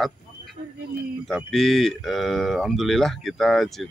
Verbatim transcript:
tetapi eh, alhamdulillah kita juga